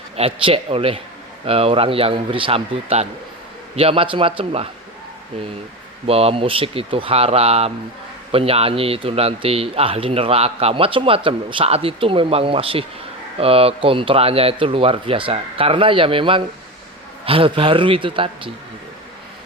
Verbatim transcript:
ejek oleh uh, orang yang memberi sambutan. Ya macam-macam lah. Hmm, bahwa musik itu haram, penyanyi itu nanti ahli neraka, macam-macam. Saat itu memang masih uh, kontranya itu luar biasa. Karena ya memang hal baru itu tadi.